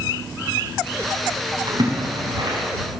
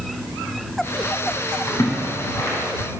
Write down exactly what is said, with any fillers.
(no speech)